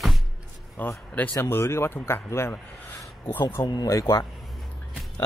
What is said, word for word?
Rồi, đây xe mới thì các bác thông cảm giúp em là cũng không không ấy quá.